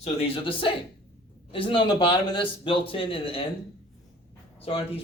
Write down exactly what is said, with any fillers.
So these are the same. Isn't on the bottom of this built in in the end? So aren't these